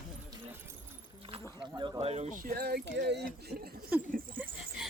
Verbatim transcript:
Yaparım şeker.